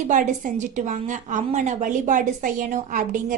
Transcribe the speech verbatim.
வழிபாடு செஞ்சுட்டு வாங்க, அம்மனை வழிபாடு செய்யணும் அப்படிங்கிற